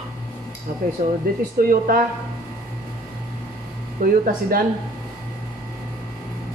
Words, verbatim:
Okay, so this is Toyota. Toyota sedan.